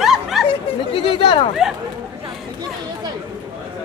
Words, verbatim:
निकी जी इधर हाँ